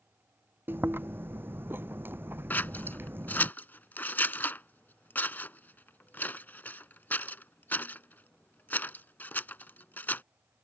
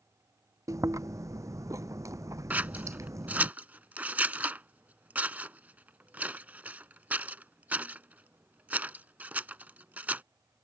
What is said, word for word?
(no speech)